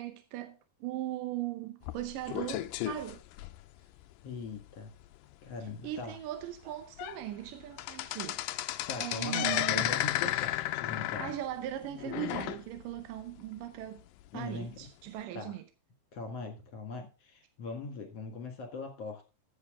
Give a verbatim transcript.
o roteador caiu. Eita. Caramba, e tá. Tem outros pontos também, deixa eu pensar aqui. Tá, é... A geladeira tá enferrujada, eu queria colocar um, um papel parede, de parede tá. Nele. Calma aí, calma aí. Vamos ver, vamos começar pela porta.